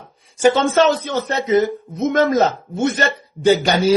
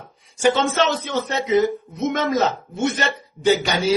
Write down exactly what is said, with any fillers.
C'est comme ça aussi on sait que vous-même là, vous êtes des gagnants.